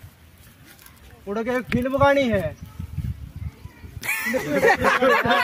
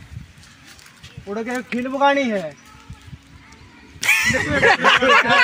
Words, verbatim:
उड़ा के खिल बगानी है।